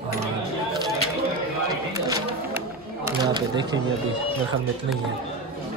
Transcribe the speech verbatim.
यहाँ पे देखेंगे अभी मेरे ख्याल में इतना ही है।